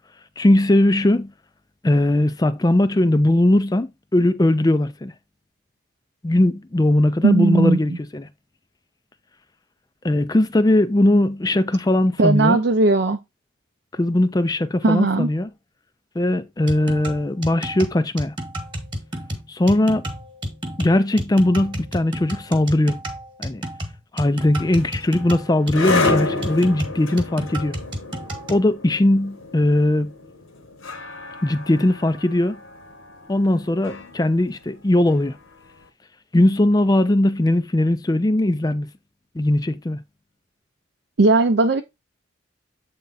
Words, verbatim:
Çünkü sebebi şu. E, saklambaç oyunda bulunursan ölü, öldürüyorlar seni. Gün doğumuna kadar bulmaları Hmm. gerekiyor seni. E, kız tabii bunu şaka falan sanıyor. Fena duruyor. Kız bunu tabii şaka Hı falan hı. sanıyor. Ve e, başlıyor kaçmaya. Sonra gerçekten buna bir tane çocuk saldırıyor. Hani ailedeki en küçük çocuk buna saldırıyor. Ve gerçekten olayın ciddiyetini fark ediyor. O da işin e, ciddiyetini fark ediyor. Ondan sonra kendi işte yol alıyor. Gün sonuna vardığında finalin finalini söyleyeyim mi, izler misin? İlgini çekti mi? Yani bana bir